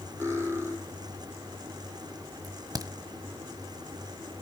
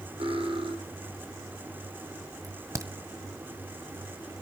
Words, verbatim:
(no speech)